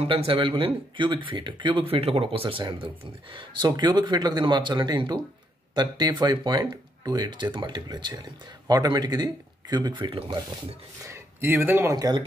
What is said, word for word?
sometimes available in cubic feet. Cubic feet lo kuda okosari sand dorukutundi. So cubic feet loki dinu marchalante into thirty-five point two eight చేత multiply చేయాలి. Automatic ఇది cubic feet లోకి మారిపోతుంది. ఈ విధంగా మనం calculate